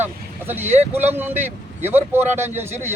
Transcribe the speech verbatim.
అసలు ఏ కులం నుండి ఎవరు పోరాటం చేసిరు?